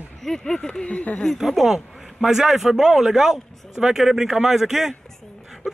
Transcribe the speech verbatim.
Tá bom. Mas e aí, foi bom? Legal? Sim. Você vai querer brincar mais aqui? Sim.